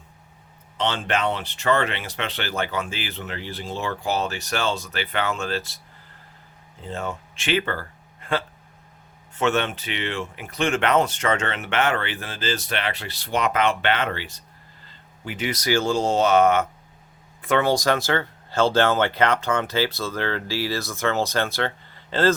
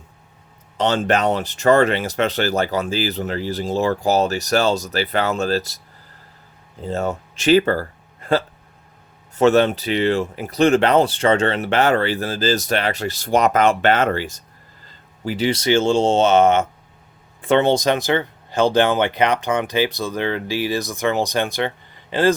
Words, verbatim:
unbalanced charging, especially like on these when they're using lower quality cells, that they found that it's, you know, cheaper for them to include a balanced charger in the battery than it is to actually swap out batteries. We do see a little uh, thermal sensor held down by Kapton tape, so there indeed is a thermal sensor. And it is